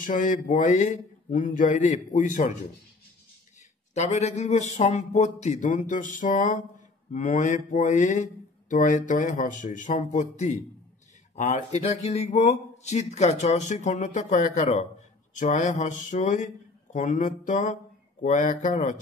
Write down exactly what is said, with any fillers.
শয়ে বয়ে উঞ্জয় রেপ ঐশ্বর্য। তারপরে এটা লিখবো সম্পত্তি দন্ত স ময়ে পয়ে তয়ে তয়ে হর্ষই সম্পত্তি। আর এটা কি লিখবো চিৎকার চয়সই খন্ডত্ব কয়াকার চয় হর্ষই খন্ডত্ব কয়াকার